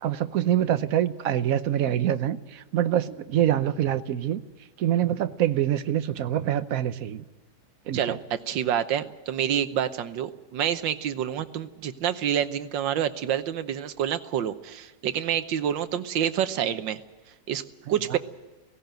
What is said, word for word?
अब सब कुछ नहीं बता सकता, आइडियाज तो मेरे आइडियाज हैं, बट बस ये जान लो फिलहाल के लिए कि मैंने मतलब टेक बिजनेस के लिए सोचा होगा पह, पहले से ही चलो इनफैक्ट। अच्छी बात है। तो मेरी एक बात समझो, मैं इसमें एक चीज बोलूंगा, तुम जितना फ्रीलैंसिंग कमा रहे हो अच्छी बात है, तुम्हें बिजनेस खोलना खोलो, लेकिन मैं एक चीज बोलूंगा, तुम सेफर साइड में इस अरे कुछ वाह।